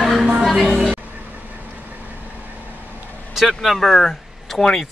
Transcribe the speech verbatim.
Tip number twenty-three.